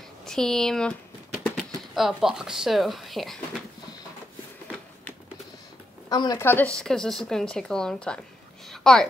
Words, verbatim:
team uh, box. So here, I'm gonna cut this because this is gonna take a long time. All right,